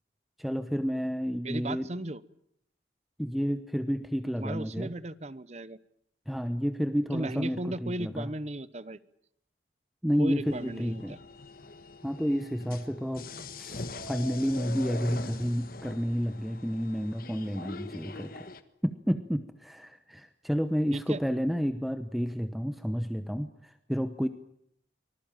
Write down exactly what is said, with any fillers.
चलो फिर मैं मेरी बात ये समझो। ये फिर भी ठीक लगा तुम्हारा मुझे। उसमें बेटर काम हो जाएगा। हाँ, ये फिर भी तो थोड़ा सा महंगे मेरे फोन को का कोई ठीक लगा। रिक्वायरमेंट नहीं होता भाई। नहीं, कोई ये फिर भी रिक्वायरमेंट नहीं ठीक है। होता। हाँ, तो इस हिसाब से तो अब फाइनली मैं भी एग्री कर करने ही लग गया कि नहीं, महंगा फ़ोन लेना ही चाहिए करके। चलो मैं ठीक इसको है। पहले ना एक बार देख लेता हूँ, समझ लेता हूँ, फिर और कोई